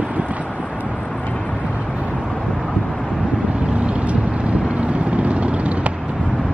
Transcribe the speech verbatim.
(no speech)